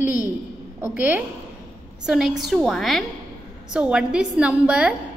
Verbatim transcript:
Okay, so next one, so what this number?